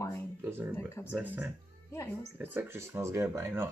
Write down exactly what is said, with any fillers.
wine. Those are like best time. Yeah, it was. It actually smells good, but I know